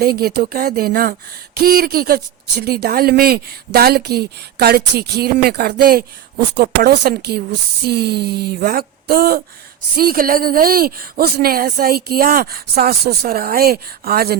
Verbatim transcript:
देंगे तो कह देना खीर की कचड़ी दाल में, दाल की कड़छी खीर में कर दे। उसको पड़ोसन की उसी वक्त सीख लग गई। उसने ऐसा ही किया। सास ससुर आए, आज